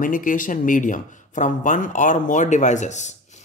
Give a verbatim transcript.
communication medium from one or more devices.